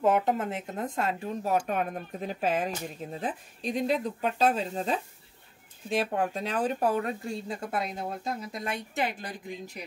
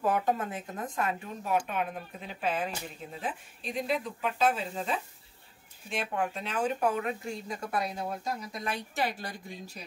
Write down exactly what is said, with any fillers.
Bottom വന്നേക്കുന്നത് സാൻഡൂൺ bottom ആണ് നമുക്ക് ഇതിന് പെയർ ചെയ്തിരിക്കുന്നത്. ഇതിന്റെ ദുപ്പട്ട വരുന്നത് ഇതേപോലെ തന്നെ ആ ഒരു പൗഡർ ഗ്രീൻ എന്നൊക്കെ പറയുന്ന പോലത്തെ അങ്ങനത്തെ ലൈറ്റ് ആയിട്ടുള്ള ഒരു ഗ്രീൻ ഷെയ്ഡ്.